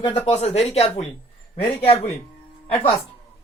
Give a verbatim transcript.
Look at the process very carefully, very carefully. At first,